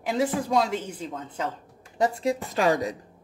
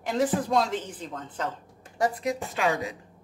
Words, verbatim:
And this is one of the easy ones, so let's get started.